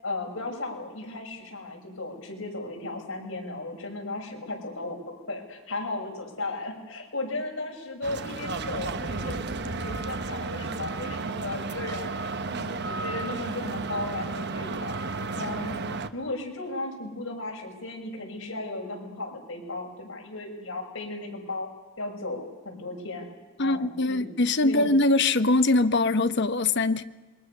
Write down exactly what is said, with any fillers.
呃，不要像我一开始上来就走，直接走了一条三边的，我真的当时快走到我崩溃了，还好我走下来了。我真的当时都因为那个而且我比较小的地方，为什么我要一个人我觉得就是不能高啊。如果是重装徒步的话，首先你肯定是要有一个很好的背包，对吧？因为你要背着那个包要走很多天，啊，嗯，对，你是背着那个十公斤的包，然后走了三天。